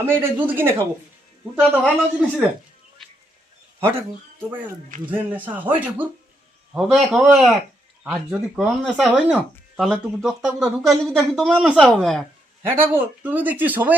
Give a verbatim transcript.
আমি এটা দুধ কিনে খাবো। দুধটা তো ভালো জিনিস রে। হয় ঠাকুর, তবে দুধের নেশা হয় ঠাকুর? হবে হবে, আর যদি কম নেশা হয় না তাহলে তুমি দক্তা গুঁড়া ঢুকাই লিবি, দেখি তোমার নেশা হবে। হ্যাঁ ঠাকুর, তুমি দেখছি সবাই